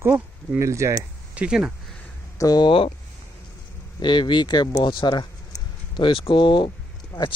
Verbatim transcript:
को मिल जाए, ठीक है ना। तो ये वीक है बहुत सारा, तो इसको